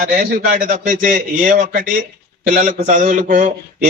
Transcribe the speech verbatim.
ration card తప్పించి ఏ ఒక్కటి పిల్లలకు చదువులకు